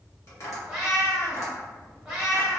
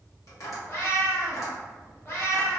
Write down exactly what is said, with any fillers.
(no speech)